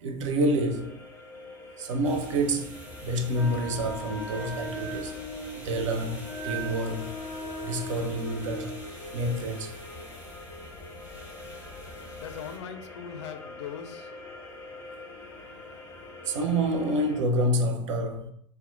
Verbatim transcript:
It really is. Some of kids' best memories are from those activities. They learn teamwork, discover new people, new friends. Does online school have those? Some online programs after